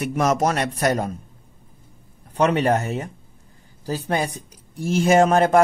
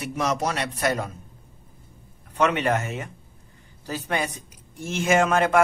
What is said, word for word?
Sigma upon epsilon formula है ये। तो इसमें ई है हमारे पास